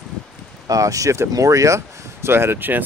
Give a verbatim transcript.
uh, shift at Moria, so I had a chance